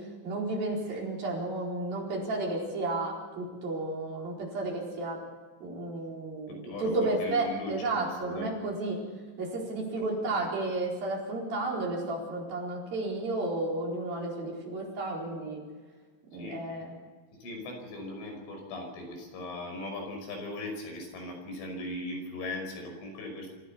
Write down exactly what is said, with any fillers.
Non vi pens- cioè, non, non pensate che sia tutto, non pensate che sia mm, Tutto oro tutto perché perfetto, luce. esatto, non è così. Le stesse difficoltà che state affrontando le sto affrontando anche io, ognuno ha le sue difficoltà, quindi mm, Sì. è- Sì, sì, infatti secondo me è importante questa nuova consapevolezza che stanno acquisendo gli influencer o comunque le persone